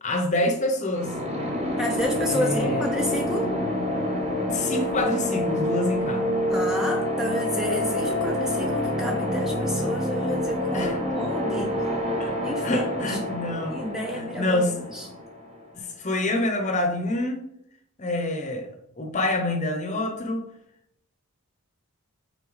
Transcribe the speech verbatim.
As dez pessoas. As dez pessoas em quadriciclo? Cinco quadriciclos, duas em cada. Ah, então eu ia dizer, existe um quadriciclo que cabe dez pessoas, eu ia dizer, onde? Enfim, não. Ideia mirabolante. Foi eu e minha namorada em um, é, o pai e a mãe dela em outro,